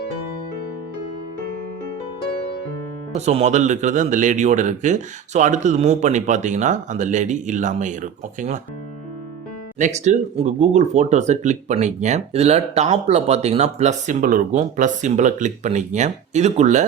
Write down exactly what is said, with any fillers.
So முதல்ல இருக்கிறது அந்த லேடியோடு இருக்குது. ஸோ அடுத்தது மூவ் பண்ணி பார்த்தீங்கன்னா அந்த லேடி இல்லாமல் இருக்கும். ஓகேங்களா. நெக்ஸ்ட்டு உங்கள் கூகுள் ஃபோட்டோஸை கிளிக் பண்ணிக்கங்க. இதில் டாப்பில் பார்த்தீங்கன்னா ப்ளஸ் சிம்பிள் இருக்கும். ப்ளஸ் சிம்பிளை கிளிக் பண்ணிக்கங்க. இதுக்குள்ளே